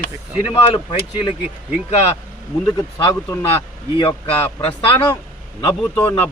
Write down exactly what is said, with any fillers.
సినిమాలు పైచీలకి ఇంకా ముందుకు సాగుతున్న ఈ యొక్క ప్రస్థానం నభూతో నభ